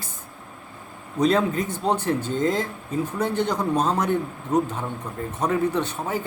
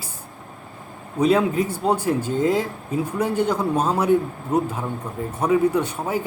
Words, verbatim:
William গ্রিগস বলছেন যে influenza যখন মহামারীর রূপ ধারণ করবে, ঘরের ভিতরে সবাই